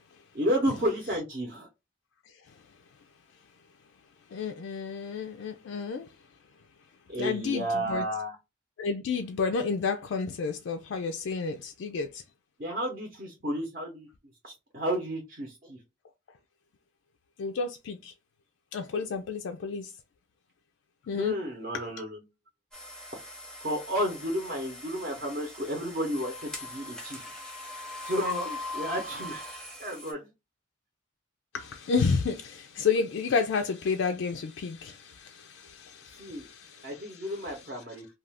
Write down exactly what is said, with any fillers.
You don't do police and chief. Mm-mm, mm-mm. I Hey, did, but yeah. I did, but not in that context of how you're saying it. Do you get? Then how do you choose police? How do you choose? How do you choose thief? You just pick. And police and police and police. Mm-hmm. Hmm. No, no, no, no. For us during my during my primary school, everybody wanted to be the chief. So we had to. Oh God. So you, you guys had to play that game to pick. See, I think during my primary